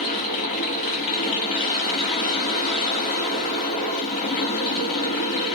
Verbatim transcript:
(no speech)